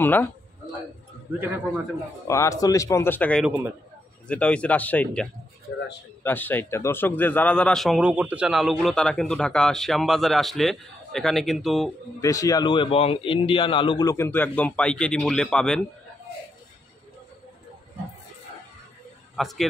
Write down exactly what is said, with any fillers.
না আটচল্লিশ পঞ্চাশ টাকা এরকমের, যেটা হয়েছে রাজশাহীটা। রাজশাহীটা দর্শক, যে যারা যারা সংগ্রহ করতে চান আলুগুলো, তারা কিন্তু ঢাকা শ্যামবাজারে আসলে এখানে কিন্তু দেশি আলু এবং ইন্ডিয়ান আলুগুলো কিন্তু একদম পাইকারি মূল্যে পাবেন। আজকের